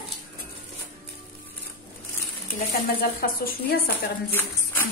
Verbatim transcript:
الا كان مازال خاصو شويه صافي غادي نزيد